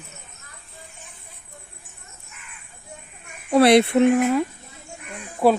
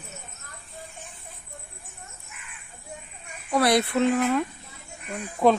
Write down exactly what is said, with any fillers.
ও মা এই ফুল নেব না কল